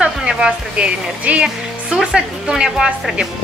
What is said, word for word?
dumneavoastră de energie, sursa dumneavoastră de